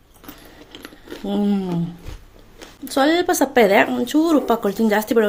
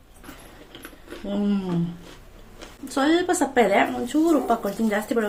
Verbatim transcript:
ಹ್ಞೂ ಸ್ವಲ್ಪ ಸಪ್ಪ ಇದೆ, ಒಂಚೂರು ಉಪ್ಪು ಹಾಕ್ಕೊಳ್ತೀನಿ, ಜಾಸ್ತಿ ಬೇಡ.